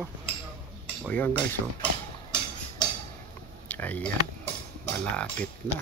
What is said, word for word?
O yan guys, oh. Ayan, malapit na.